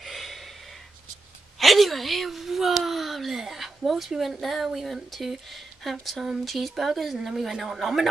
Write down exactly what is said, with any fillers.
Anyway, well, whilst we went there, we went to have some cheeseburgers, and then we went out nom nom